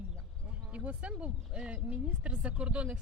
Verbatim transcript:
Його син був міністр закордонних